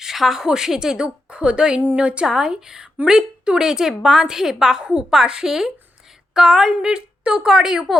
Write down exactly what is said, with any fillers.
সাহসে যে দুঃখ দৈন্য চায়, মৃত্যুরে যে বাঁধে বাহু পাশে, কাল নৃত্য করে উপ